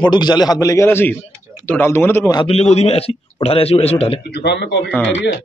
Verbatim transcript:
Photo खिंचा ले, हाथ में लेके आ रहा सी तो डाल दूंगा ना, तो हाथ में लेके गोदी में ऐसी उठा ले, ऐसी ऐसे उठा ले। जुकाम में कॉफी की कह रही है।